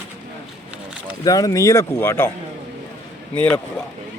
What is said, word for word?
ഇതാണ് നീലക്കൂവ കേട്ടോ, നീലക്കൂവ.